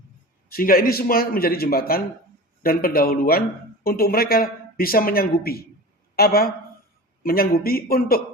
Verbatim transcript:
Sehingga ini semua menjadi jembatan dan pendahuluan untuk mereka bisa menyanggupi. Apa? Menyanggupi untuk